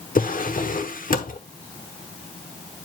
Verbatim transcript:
(no speech)